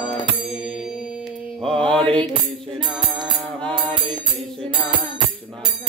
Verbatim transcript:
Hare Krishna, Hare Krishna, Krishna